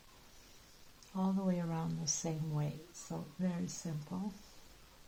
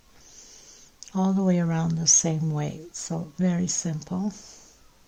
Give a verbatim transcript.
all the way around the same way. So very simple.